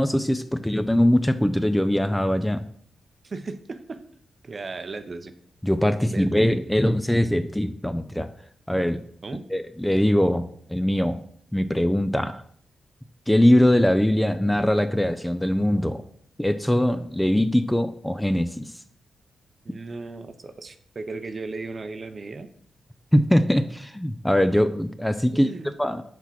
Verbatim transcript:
No sé si es porque yo tengo mucha cultura, yo he viajado allá. Qué la sensación. Yo Ve- participé el once de septiembre. No, mentira. A ver, ¿Cómo? le, le digo el mío, mi pregunta. ¿Qué libro de la Biblia narra la creación del mundo? ¿Éxodo, Levítico o Génesis? No, socio. ¿Usted cree que yo he leído una Biblia en mi vida? A ver, yo, así que yo sepa,